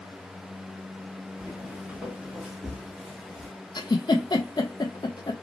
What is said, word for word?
(no speech)